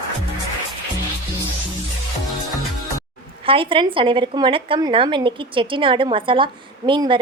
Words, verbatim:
Hi friends, அனைவருக்கும் வணக்கம். நாம் இன்றைக்கி செட்டிநாடு மசாலா மீன் வறு